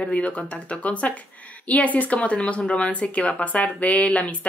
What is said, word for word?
perdido contacto con Zack. Y así es como tenemos un romance que va a pasar de la amistad